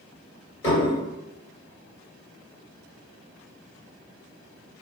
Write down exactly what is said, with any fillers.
(no speech)